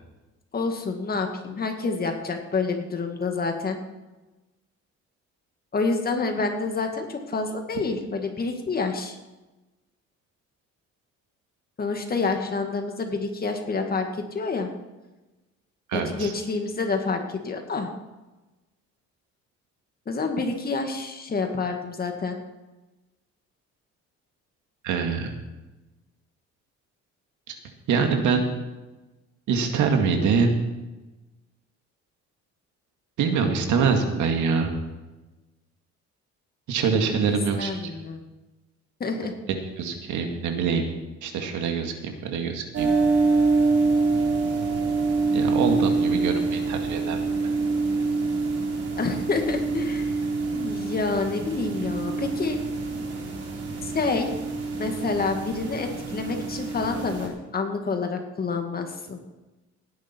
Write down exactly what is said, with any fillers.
Olsun, ne yapayım? Herkes yapacak böyle bir durumda zaten. O yüzden hani bende zaten çok fazla değil. Böyle bir iki yaş. Sonuçta yaşlandığımızda bir iki yaş bile fark ediyor ya. Gerçi Evet. gençliğimizde de fark ediyor da. O zaman bir iki yaş şey yapardım zaten. Ee, Yani ben ister miydim? Bilmiyorum, istemezdim ben ya. Hiç öyle Ben şeylerim yok çünkü. isterdim ya. Et gözükeyim, ne bileyim. İşte şöyle gözükeyim, böyle gözükeyim. Ya olduğum gibi görünmeyi tercih ederdim ben. Ya ne bileyim ya. Peki şey mesela birini etkilemek için falan da mı anlık olarak kullanmazsın?